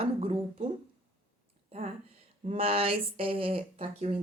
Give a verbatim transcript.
no grupo, tá? Mas, é, tá aqui o